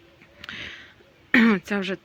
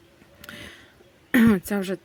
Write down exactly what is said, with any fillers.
Ця вже